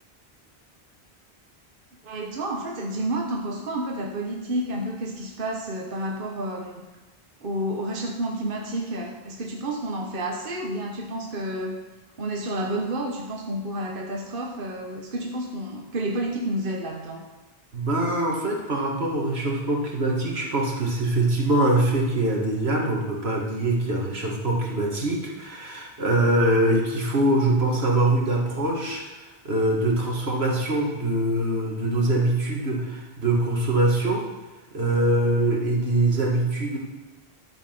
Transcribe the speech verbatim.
Et toi, en fait, dis-moi, t'en penses quoi un peu de la politique, un peu qu'est-ce qui se passe euh, par rapport euh, au, au réchauffement climatique? Est-ce que tu penses qu'on en fait assez ou bien tu penses que on est sur la bonne voie ou tu penses qu'on court à la catastrophe? Euh, Est-ce que tu penses qu'on- que les politiques nous aident là-dedans? Ben, en fait, par rapport au réchauffement climatique, je pense que c'est effectivement un fait qui est indéniable. On ne peut pas nier qu'il y a un réchauffement climatique euh, et qu'il faut, je pense, avoir une approche euh, de transformation de, de nos habitudes de consommation euh, et des habitudes